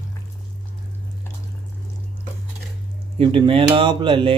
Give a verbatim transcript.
இப்படி மேலாப்பில் லே